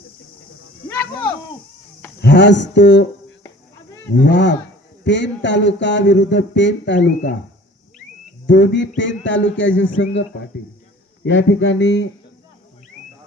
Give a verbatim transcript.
हाच तो वाघ. पेन तालुका विरुद्ध पेन तालुका, दोन्ही पेन तालुक्याचे संघ पाटील या ठिकाणी